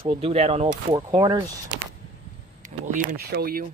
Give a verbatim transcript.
We'll do that on all four corners. And we'll even show you